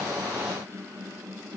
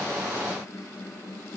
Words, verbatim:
(no speech)